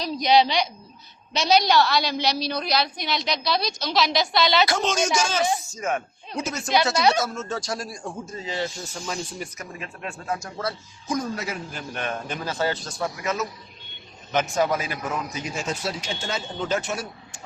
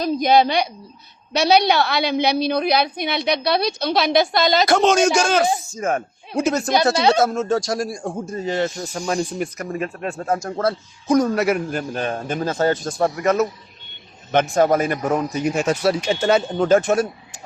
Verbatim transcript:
በመላው ዓለም ለሚኖሩ የአርሰናል ደጋፊዎች እንኳን ደስ አላችሁ ከሞኒ ገረርስ ይላል ውድ ቤተሰቦቻችን በጣም እንወዳችኋለን እሁድ የሰማንን ስሜት እስከምንገልጽ ድረስ በጣም ጨንቆናል ሁሉንም ነገር እንደምናሳያችሁ ተስፋ አድርጋለሁ በአዲስ አበባ ላይ የነበረውን ትዕይንት አይታችኋል ይቀጥላል እንወዳችኋለን